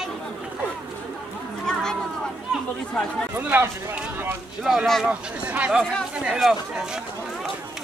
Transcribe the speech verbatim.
同志们，起来来来来来，来来。